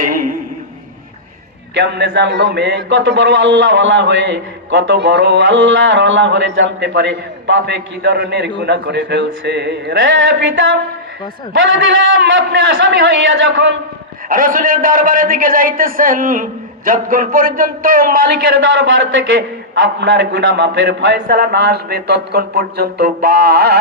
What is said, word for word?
কেমনে জানলো মেয়ে কত বড় আল্লাহওয়ালা হয়ে কত বড় আল্লাহর ওয়ালা হয়ে জানতে পারে বাপে কি ধরনের গুনাহ করে ফেলছে? রে পিতা, বলে দিলাম আপনি আসামি হইয়া যখন রাসূলের দরবারের দিকে যাইতেছেন, যতক্ষণ পর্যন্ত মালিকের দরবার থেকে আপনার গুনাহ মাফের ফয়সালা না আসবে ততক্ষণ পর্যন্ত বা